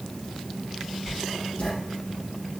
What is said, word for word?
(no speech)